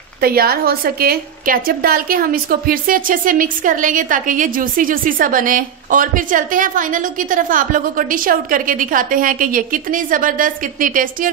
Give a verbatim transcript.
तैयार हो सके। केचप डाल के हम इसको फिर से अच्छे से मिक्स कर लेंगे ताकि ये जूसी जूसी सा बने। और फिर चलते हैं फाइनल लुक की तरफ, आप लोगों को डिश आउट करके दिखाते हैं कि ये कितनी जबरदस्त, कितनी टेस्टी